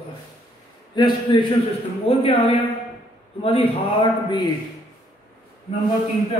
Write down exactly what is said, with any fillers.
respiration system और क्या आ गया, हमारी हार्ट बीट, नंबर तीन पे